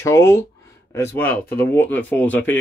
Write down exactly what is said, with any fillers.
toll as well for the water that falls up here.